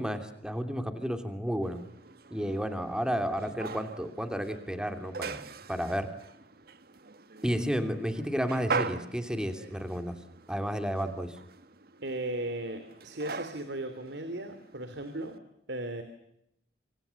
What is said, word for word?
Las, las últimos capítulos son muy buenos. Y bueno, ahora habrá que ver cuánto, cuánto habrá que esperar, ¿no? Para, para ver. Y decime, me, me dijiste que era más de series. ¿Qué series me recomendás? Además de la de Bad Boys. Eh, si es así rollo comedia, por ejemplo, eh,